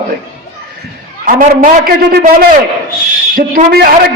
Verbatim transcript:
আমার মাকে যদি বলে যে তুমি আরেক